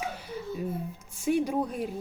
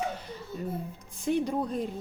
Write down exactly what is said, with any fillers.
Цей другий рік